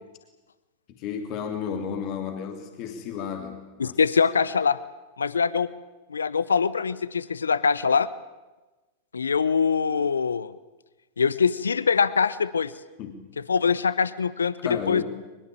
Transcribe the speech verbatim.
Fiquei com ela no meu nome lá, uma delas, esqueci lá, velho. Esqueceu a caixa lá. Mas o Iagão, o Iagão falou pra mim que você tinha esquecido a caixa lá. E eu... E eu esqueci de pegar a caixa depois. Porque ele falou, vou deixar a caixa aqui no canto, que Caramba. depois...